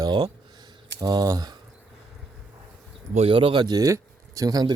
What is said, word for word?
어, 뭐 여러 가지 증상들이